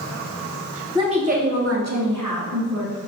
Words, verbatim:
Let me get you a lunch anyhow, Uncle.